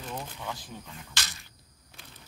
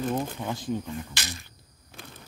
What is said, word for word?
これを探しに行かなきゃね。